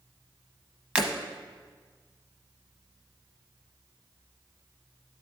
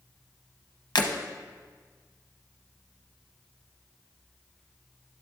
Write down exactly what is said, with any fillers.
(no speech)